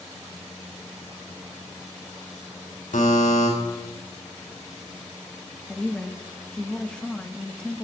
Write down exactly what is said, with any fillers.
At even, he had a shrine in the temple